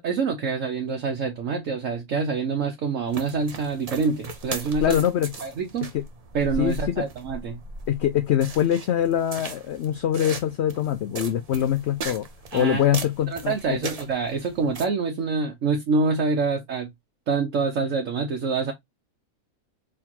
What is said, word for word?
Eso no queda sabiendo a salsa de tomate, o sea, queda sabiendo más como a una salsa diferente. O sea, es una claro, salsa no, pero es, rico, es que, pero no sí, es salsa sí, de tomate. Es que, es que después le echas la, un sobre de salsa de tomate, pues, y después lo mezclas todo. O ah, lo puedes hacer con otra salsa, eso, o sea, eso como tal no es una, no es, no vas a ver a, a tanto a salsa de tomate, eso vas a